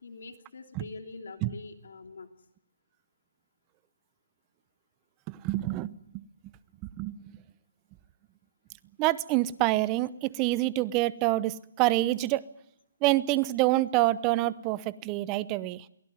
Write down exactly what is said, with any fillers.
He makes this really lovely uh, mugs. That's inspiring. It's easy to get uh, discouraged when things don't uh, turn out perfectly right away.